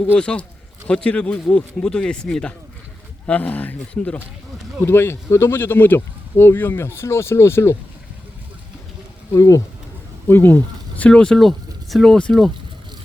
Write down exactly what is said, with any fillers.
보고서 걷지를 못하겠습니다. 아 이거 힘들어. 오토바이 너 넘어져 넘어져. 어 위험해. 슬로우 슬로우 슬로우. 어이구 어이구 슬로우 슬로우 슬로우 슬로우.